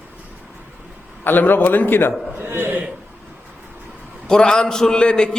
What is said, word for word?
আলেমরা বলেন কিনা? কোরআন শুনলে নেকি